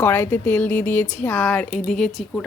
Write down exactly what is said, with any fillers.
কড়াইতে তেল দিয়ে দিয়েছি আর এদিকে চিকুটা